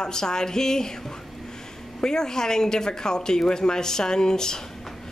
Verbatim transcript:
Outside, he, we are having difficulty with my son's